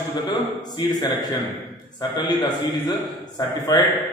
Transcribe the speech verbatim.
to the seed selection. Certainly the seed is certified